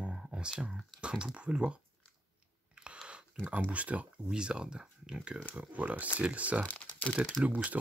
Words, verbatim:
ancien, hein, comme vous pouvez le voir. Donc un booster Wizard. Donc euh, voilà, c'est ça, peut-être le booster